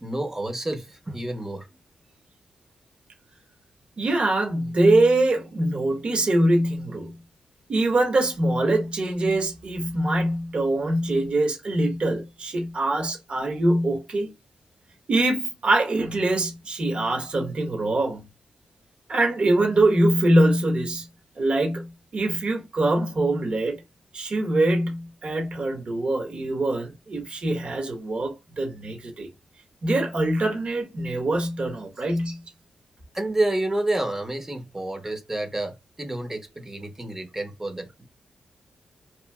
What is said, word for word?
know ourselves even more. Yeah, they notice everything, bro. Even the smallest changes, if my tone changes a little, she asks, "Are you okay?" If I eat less, she asks something wrong. And even though you feel also this, like if you come home late, she wait at her door even if she has work the next day. Their alternate never turn off, right? And the, you know the amazing part is that uh, they don't expect anything written for that